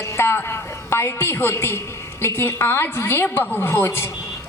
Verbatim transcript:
party होती, लेकिन आज ये बहुभोज